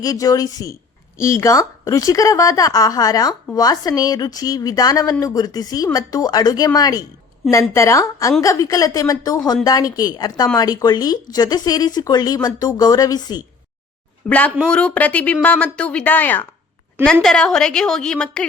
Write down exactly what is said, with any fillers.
ಗೆ ಜೋಡಿಸಿ. ಈಗ ರುಚಿಕರವಾದ ಆಹಾರ, ವಾಸನೆ, ರುಚಿ, ವಿಧಾನವನ್ನು ಗುರುತಿಸಿ ಮತ್ತು ಅಡುಗೆ ಮಾಡಿ. ನಂತರ ಅಂಗವಿಕಲತೆ ಮತ್ತು ಹೊಂದಾಣಿಕೆ ಅರ್ಥ ಮಾಡಿಕೊಳ್ಳಿ, ಜೊತೆ ಸೇರಿಸಿಕೊಳ್ಳಿ ಮತ್ತು ಗೌರವಿಸಿ. ಬ್ಲಾಕ್ ಮೂರು ಪ್ರತಿಬಿಂಬ ಮತ್ತು ವಿದಾಯ. ನಂತರ ಹೊರಗೆ ಹೋಗಿ ಮಕ್ಕಳಿಗೆ